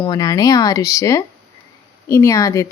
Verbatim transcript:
മോനാണ് ആരുഷ്. ഇനി ആദ്യത്തെ